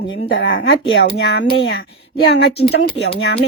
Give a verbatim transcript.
人的啦，我掉伢妹啊，你看我真正掉伢妹。